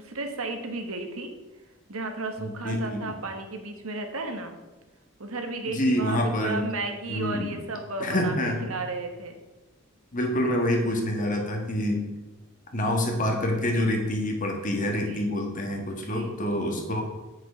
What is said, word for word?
दूसरे साइड भी गई थी, जहाँ थोड़ा सूखा सा था, हम्म, पानी के बीच में रहता है ना, उधर भी गई जी थी। वहां वहां पे पर। थोड़ा मैगी और ये सब बना के हम्म, खिला रहे थे। बिल्कुल मैं वही पूछने जा रहा था कि नाव से पार करके जो रेती पड़ती है, जी रेती बोलते हैं कुछ जी। लोग, तो उसको